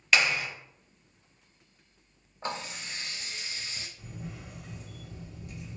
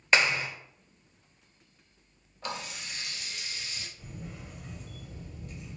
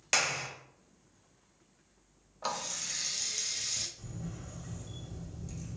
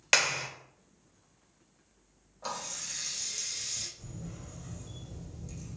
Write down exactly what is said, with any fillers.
(no speech)